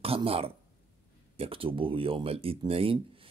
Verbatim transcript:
قمر يكتبه يوم الاثنين